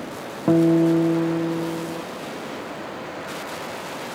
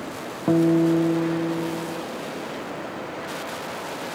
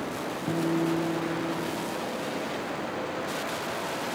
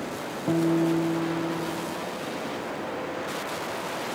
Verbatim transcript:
(no speech)